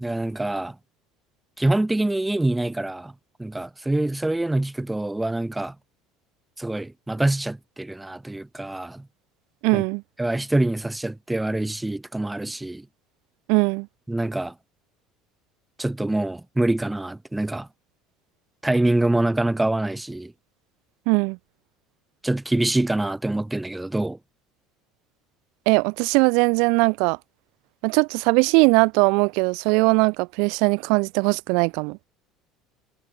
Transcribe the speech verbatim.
だからなんか、基本的に家にいないから、なんか、そういう、そういうの聞くと、はなんか、すごい待たしちゃってるなというか、なんうん、か一人にさせちゃって悪いし、とかもあるし、うん、なんか、ちょっともう無理かなって、なんか、タイミングもなかなか合わないし、うん。ちょっと厳しいかなって思ってんだけど、どえ、私は全然なんか、まあ、ちょっと寂しいなとは思うけど、それをなんかプレッシャーに感じてほしくないかも。